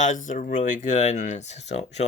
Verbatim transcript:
Odds are really good, and so, so